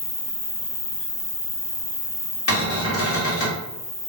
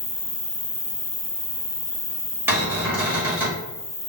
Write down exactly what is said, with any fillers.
(no speech)